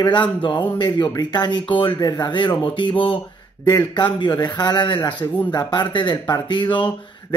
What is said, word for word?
revelando a un medio británico el verdadero motivo del cambio de Haaland en la segunda parte del partido